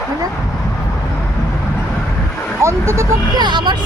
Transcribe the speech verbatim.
অন্তত পক্ষে আমার